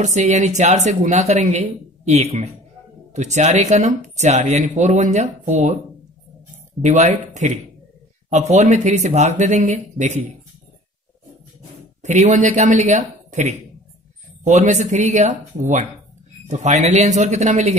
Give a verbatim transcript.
से यानी चार से गुना करेंगे एक में, तो चार एक नम चार यानी फोर वन जा फोर डिवाइड थ्री। अब फोर में थ्री से भाग दे देंगे, देखिए थ्री वन जा क्या मिल गया थ्री, फोर में से थ्री गया वन, तो फाइनली आंसर कितना मिल गया